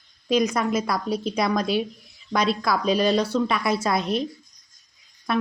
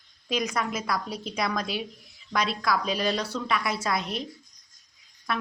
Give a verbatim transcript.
तेल चांगले तापले की त्यामध्ये बारीक कापलेलं लसूण टाकायचं आहे.